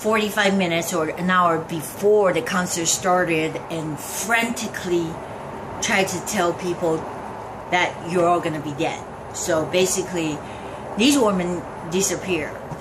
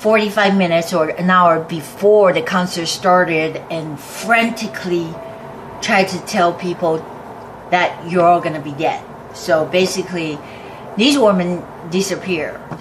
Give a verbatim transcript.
forty-five minutes or an hour before the concert started and frantically tried to tell people that you're all going to be dead. So basically, these women disappear.